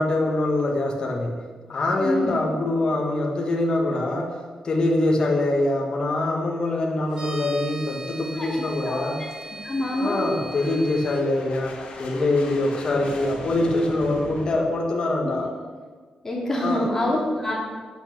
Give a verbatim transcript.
అంటే ఉన్నోళ్ళలా చేస్తారని. ఆమె ఎంత అప్పుడు ఆమె ఎంత జరిగినా కూడా తెలియజేశాడులే అయ్యా మన అమ్మమ్మలు కానీ నాన్నమ్మలు కానీ పెద్ద తప్పు చేసినా కూడా తెలియజేశాడులే అయ్యా వెళ్ళేది ఒకసారి పోలీస్ స్టేషన్లో వాళ్ళు ఉంటే పడుతున్నారంట.